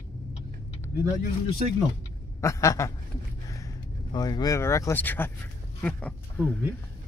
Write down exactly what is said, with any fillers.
You're not using your signal. Well, you're a bit of a reckless driver. Who, me?